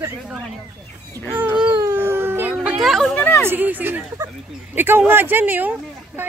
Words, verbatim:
Pagkaon ka na. Sige, sige. Ikaw nga dyan eh, oh.